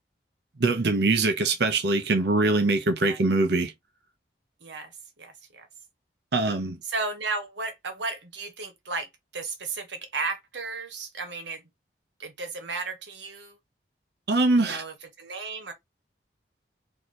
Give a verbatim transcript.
The the music especially can really make or break a Right. movie. Yes, yes, yes. Um So now what uh, what do you think, like, the specific actors? I mean, it it does it matter to you? um You know, if it's a name or